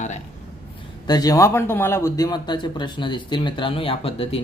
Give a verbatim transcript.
आहे. तर जेव्हा पण तुम्हाला बुद्धिमत्ताचे प्रश्न दिसतील मित्रांनो, या पद्धतीने